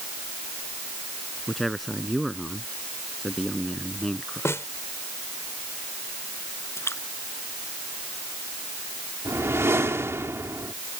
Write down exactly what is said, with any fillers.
"Whichever side you are on," said the young man named Crow.